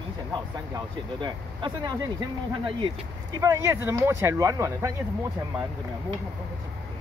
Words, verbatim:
明显它有三条线，对不对？那三条线你先摸看它叶子，一般的叶子呢摸起来软软的，但叶子摸起来蛮怎么样？摸看摸看。